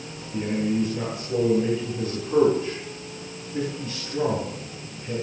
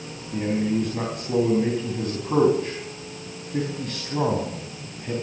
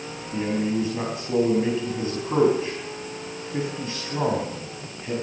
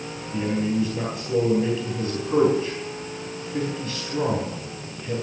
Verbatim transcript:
You know, use that slow and make his approach. Fifty strong.